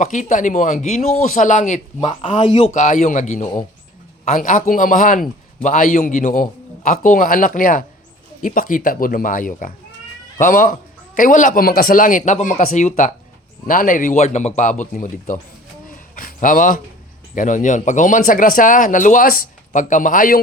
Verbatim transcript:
pakita nimo ang Ginoo sa langit, maayo kaayo nga Ginoo. Ang akong amahan, maayong Ginoo. Ako nga anak niya, ipakita po na maayo ka. Kamo? Kay wala pa man ka sa langit, na pa man ka sa yuta, nanay reward na magpaabot nimo dito. Kamo? Ganon yon. Pag human sa grasya, naluwas, pagka maayong